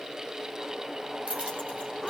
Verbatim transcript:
(no speech)